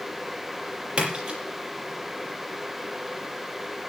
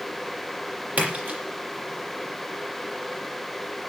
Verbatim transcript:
(no speech)